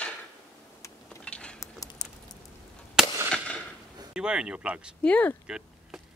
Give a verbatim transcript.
You wearing your plugs? Yeah. Good.